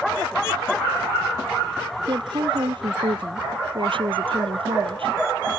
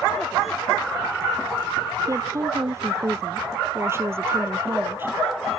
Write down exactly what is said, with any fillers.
He had come home from Cleveland, where she was attending college.